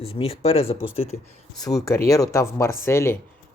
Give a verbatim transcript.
зміг перезапустити свою кар'єру та в Марселі